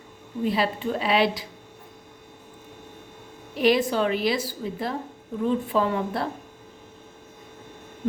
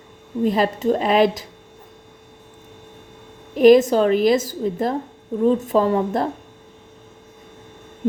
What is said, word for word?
we have to add s or es with the root form of the